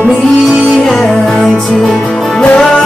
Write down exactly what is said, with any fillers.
me and to love.